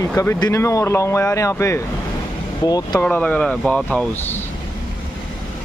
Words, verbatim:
कभी दिन में और लाऊंगा यार, यहाँ पे बहुत तगड़ा लग रहा है बाथ हाउस।